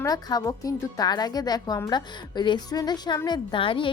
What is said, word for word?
আমরা খাবো, কিন্তু তার আগে দেখো আমরা ওই রেস্টুরেন্টের সামনে দাঁড়িয়ে